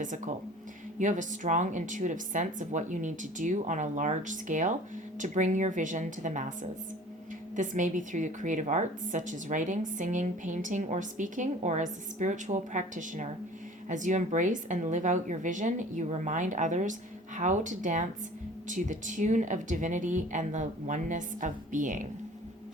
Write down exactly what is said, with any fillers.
physical. You have a strong intuitive sense of what you need to do on a large scale to bring your vision to the masses. This may be through the creative arts, such as writing, singing, painting, or speaking, or as a spiritual practitioner. As you embrace and live out your vision, you remind others how to dance to the tune of divinity and the oneness of being.